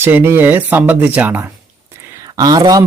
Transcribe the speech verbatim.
ശനിയെ സംബന്ധിച്ചാണ്. ആറാം